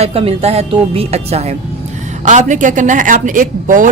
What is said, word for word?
Type का मिलता है तो भी अच्छा है। आपने क्या करना है, आपने एक बाउल